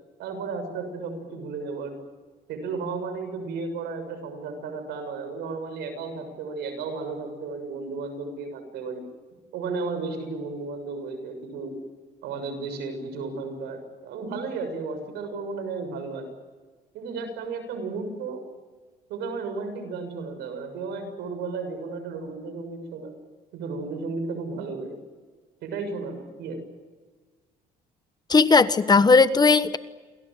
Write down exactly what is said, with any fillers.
তারপরে আস্তে আস্তে সবকিছু ভুলে যাবো। আর সেটেল হওয়া মানেই তো বিয়ে করা, একটা সংসার থাকা তা নয়। আমি নর্মালি একাও থাকতে পারি, একাও ভালো থাকতে পারি, বন্ধু বান্ধব নিয়ে থাকতে পারি। ওখানে আমার বেশ কিছু বন্ধু বান্ধব হয়েছে, কিছু আমাদের দেশের, কিছু ওখানকার। আমি ভালোই আছি, আমি অস্বীকার করবো না যে আমি ভালো আছি। কিন্তু জাস্ট আমি একটা মুহূর্ত তোকে আমার রোমান্টিক গান শোনাতে হবে না, তুই আমার তোর গলায় যে কোনো একটা রবীন্দ্রসঙ্গীত শোনা। তুই তো রবীন্দ্রসঙ্গীতটা খুব ভালো করে, সেটাই শোনা, কি আছে। ঠিক আছে, তাহলে তুই